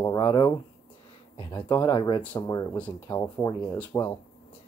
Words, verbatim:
Colorado, and I thought I read somewhere it was in California as well.